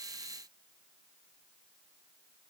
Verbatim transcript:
(no speech)